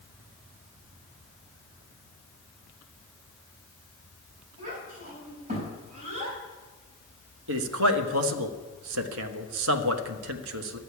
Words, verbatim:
"It is quite impossible," said Campbell, somewhat contemptuously.